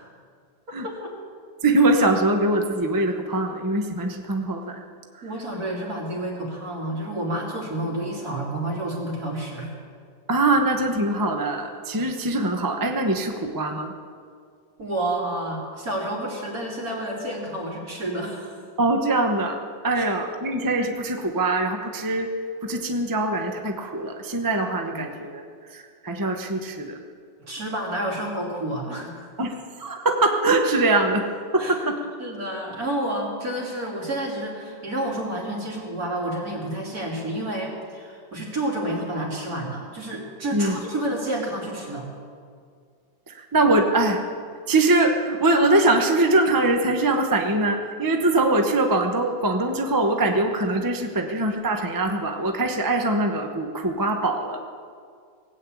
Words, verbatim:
所以我小时候给我自己喂了个胖的，因为喜欢吃汤泡饭。我小时候也是把自己喂可胖了，就是我妈做什么我都一扫而光，而且我从不挑食。啊，那真挺好的，其实其实很好。哎，那你吃苦瓜吗？我小时候不吃，但是现在为了健康，我是吃的。哦，这样的。哎呀，我以前也是不吃苦瓜，然后不吃不吃青椒，感觉太苦了。现在的话就感觉还是要吃一吃的。吃吧，哪有生活苦啊？是这样的。是的，然后我真的是，我现在其实你让我说完全接受苦瓜吧，我真的也不太现实，因为我是皱着眉头把它吃完的，就是这纯是为了健康去吃的。那我哎，其实我我在想，是不是正常人才是这样的反应呢？因为自从我去了广东广东之后，我感觉我可能真是本质上是大馋丫头吧，我开始爱上那个苦苦瓜宝了。